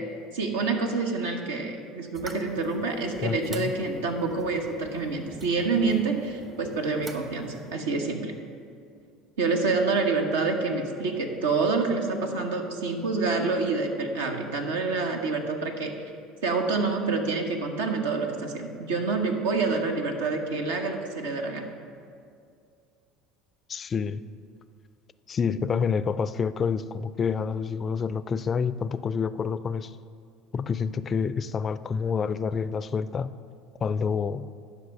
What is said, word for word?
Sí, una cosa adicional que, disculpa que te interrumpa, es que el hecho de que tampoco voy a aceptar que me miente. Si él me miente, pues perdió mi confianza. Así de simple. Yo le estoy dando la libertad de que me explique todo lo que le está pasando sin juzgarlo y de, dándole la libertad para que sea autónomo, pero tiene que contarme todo lo que está haciendo. Yo no le voy a dar la libertad de que él haga lo que se le dé la gana. Sí. Sí, es que también hay papás que, que a veces como que dejan a sus hijos hacer lo que sea y tampoco estoy de acuerdo con eso, porque siento que está mal como darles la rienda suelta cuando